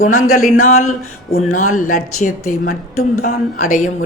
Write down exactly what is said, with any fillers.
குணங்களினால் உன்னால் லட்சியத்தை மட்டும்தான் அடைய முடியும்.